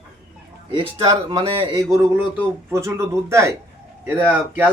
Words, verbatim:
extra মানে এই গরুগুলো তো প্রচণ্ড দুধ দেয়, এরা